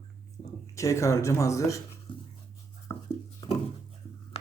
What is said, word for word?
Kek harcım hazır.